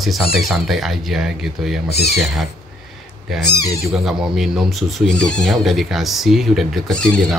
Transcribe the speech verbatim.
masih santai-santai aja gitu ya, masih sehat. Dan dia juga nggak mau minum susu induknya, udah dikasih, udah deketin dia nggak